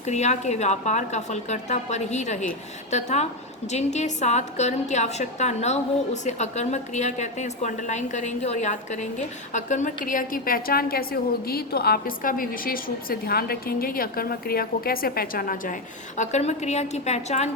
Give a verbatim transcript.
क्रिया के व्यापार का फलकर्ता पर ही रहे तथा जिनके साथ कर्म की आवश्यकता न हो उसे अकर्मक क्रिया कहते हैं। इसको अंडरलाइन करेंगे और याद करेंगे। अकर्मक क्रिया की पहचान कैसे होगी तो आप इसका भी विशेष रूप से ध्यान रखेंगे कि अकर्मक क्रिया को कैसे पहचाना जाए। अकर्मक क्रिया की पहचान